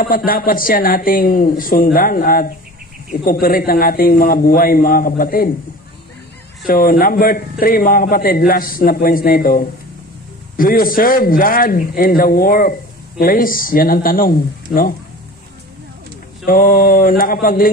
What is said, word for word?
dapat dapat siya nating sundan at i-cooperate ng ating mga buhay, mga kapatid. So, number three, mga kapatid, last na points na ito. Do you serve God in the workplace? Yan ang tanong, no? So, nakapag